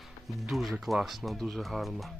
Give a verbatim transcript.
Дуже класно, дуже гарно.